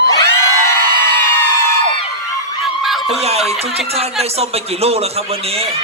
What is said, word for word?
ผู้ใหญ่ทุกๆท่านได้ส้มไปกี่ลูกแล้วครับวันนี้